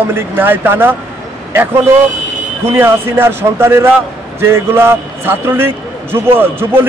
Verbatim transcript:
আওয়ামী লীগ নাই তা না, এখনো খুনি হাসিনার সন্তানেরা যে এগুলা ছাত্রলীগ যুব যুবলীগ